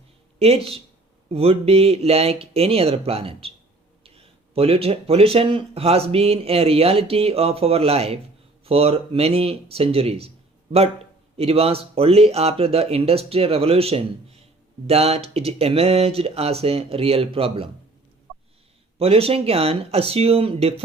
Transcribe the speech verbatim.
it would be like any other planet. Pollut- pollution has been a reality of our life for many centuries, but it was only after the Industrial Revolution that it emerged as a real problem. Pollution can assume different